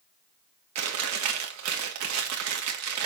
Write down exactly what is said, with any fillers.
(no speech)